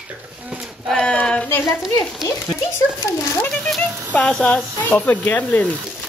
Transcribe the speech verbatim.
Uh, nee, laten we weer even dicht. Die zoek van jou. Pasa's of een gremlin.